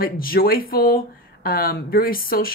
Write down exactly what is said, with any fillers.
like joyful, um, very social.